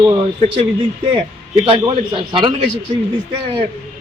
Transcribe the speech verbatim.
శిక్ష విధిస్తే ఇట్లాంటి వాళ్ళకి సడన్గా శిక్ష విధిస్తే